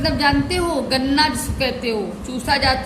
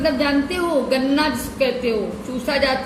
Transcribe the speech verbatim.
मतलब जानते हो गन्ना जिसको कहते हो, चूसा जाता